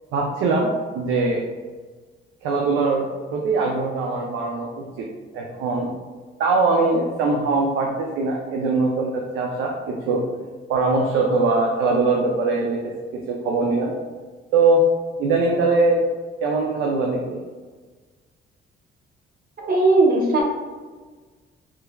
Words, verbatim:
ভাবছিলাম যে খেলাধুলার প্রতি আগ্রহটা আমার বাড়ানো উচিত। এখন তাও আমি সামহাও পারতেছি না। এজন্য তোর কাছে আসা, কিছু পরামর্শ অথবা খেলাধুলার ব্যাপারে latest কিছু খবর নিলাম। তো ইদানিং কালে কেমন খেলাধুলা দেখি? এই রিসেন্ট